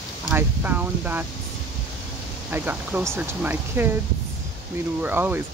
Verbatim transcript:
I found that I got closer to my kids. I mean, we were always